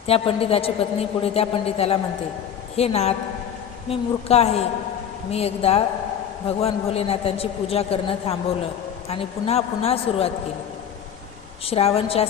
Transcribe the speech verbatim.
त्या पंडिताची पत्नी पुढे त्या पंडिताला म्हणते, हे नाथ, मी मूर्ख आहे. मी एकदा भगवान भोलेनाथांची पूजा करणं थांबवलं आणि पुन्हा पुन्हा सुरुवात केली. श्रावणच्या